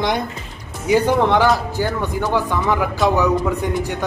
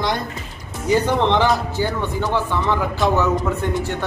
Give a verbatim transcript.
ये सब हमारा चैन मशीनों का सामान रखा हुआ है ऊपर से नीचे तक।